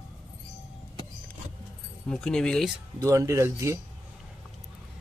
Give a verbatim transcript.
मुखी ने भी गाइस दो अंडे रख दिए।